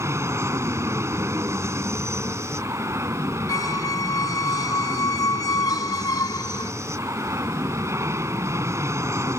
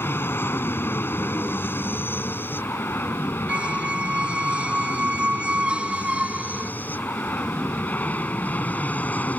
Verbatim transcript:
(no speech)